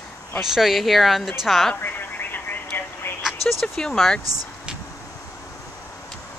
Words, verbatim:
I'll show you here on the top. Just a few marks.